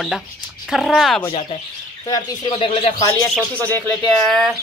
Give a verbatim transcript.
खराब हो जाता है। तो यार तीसरी को देख लेते हैं, खाली है। चौथी को देख लेते हैं।